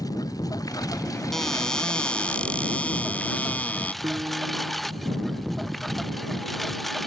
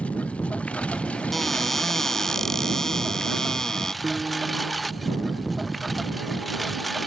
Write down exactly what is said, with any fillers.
(no speech)